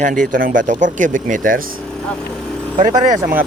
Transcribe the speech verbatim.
Yan dito ng bato, four cubic meters. Opo. Pare-pareha sa mga